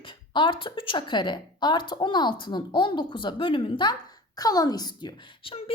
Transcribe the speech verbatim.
küp artı üç a kare artı on altının on dokuza bölümünden kalanı istiyor. Şimdi